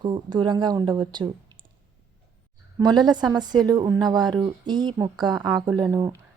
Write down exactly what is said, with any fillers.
కు దూరంగా ఉండవచ్చు. మొలల సమస్యలు ఉన్నవారు ఈ మొక్క ఆకులను